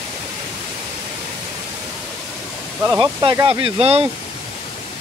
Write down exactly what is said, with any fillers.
Agora vamos pegar a visão